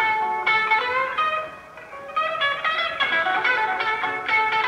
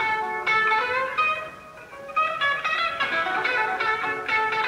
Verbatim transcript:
(no speech)